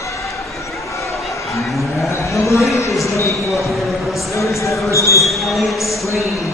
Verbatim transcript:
Number eight is looking for a pair of wrestlers. The first is Elliot Strange.